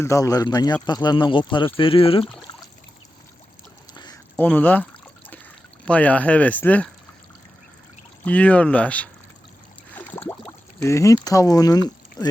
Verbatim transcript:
dallarından, yapraklarından koparıp veriyorum. Onu da bayağı hevesli yiyorlar. Hint tavuğunun